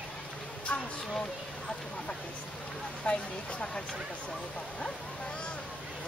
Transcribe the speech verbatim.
Ach so, hat gemacht, vergessen. Beim nächsten Mal kannst du das selber, ne?